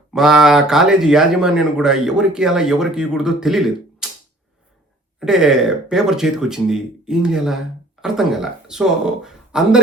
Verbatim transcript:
మా కాలేజీ యాజమాన్యం కూడా ఎవరికి అలా ఎవరికి ఇవ్వకూడదో తెలియలేదు. అంటే పేపర్ చేతికి వచ్చింది, ఏం చేయాలా అర్థం కాల. సో అందరి